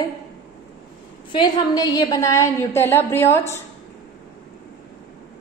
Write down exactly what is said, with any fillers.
फिर हमने ये बनाया न्यूटेला ब्रियोच,